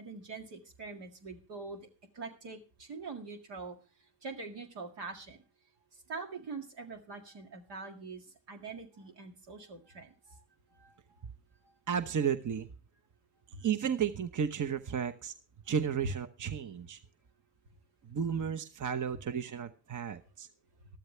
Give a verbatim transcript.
then Gen Z experiments with bold, eclectic, gender neutral, gender neutral fashion. Style becomes a reflection of values, identity, and social trends. Absolutely. Even dating culture reflects generational change. Boomers follow traditional paths.